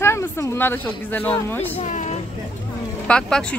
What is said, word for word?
Bakar mısın? Bunlar da çok güzel olmuş. Çok güzel. Bak bak şu